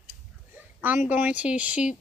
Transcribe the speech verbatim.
I'm going to shoot